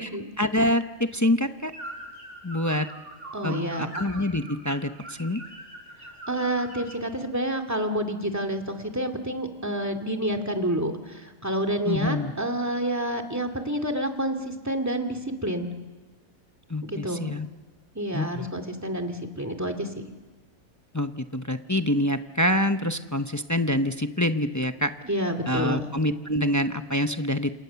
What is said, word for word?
Ada tips singkat, Kak, buat, Oh, mmm, apa iya. namanya, digital detox ini? Eee, tips singkatnya sebenarnya kalau mau digital detox itu yang penting, eee, diniatkan dulu. Kalau udah niat, Mhm. eee, ya yang penting itu adalah konsisten dan disiplin. Oke, Gitu. siap. Iya, harus Mhm. konsisten dan disiplin, itu aja sih. Oh, gitu. Berarti diniatkan, terus konsisten dan disiplin gitu ya, Kak, Iya, eee, betul. komitmen dengan apa yang sudah dit